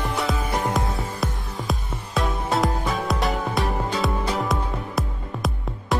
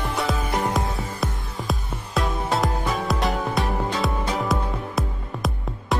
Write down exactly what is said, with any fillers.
(no speech)